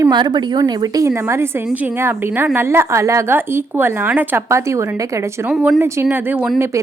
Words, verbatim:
மறுபடியும் நெவிட்டு இந்த மாதிரி செஞ்சீங்க அப்படின்னா நல்ல அழகாக ஈக்குவலான சப்பாத்தி உருண்டை கிடைச்சிரும். ஒன்று சின்னது ஒன்று பெரிய